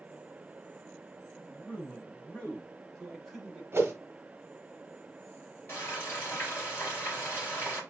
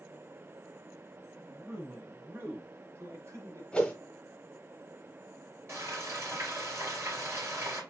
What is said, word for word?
grew and grew till I couldn't get rid of it.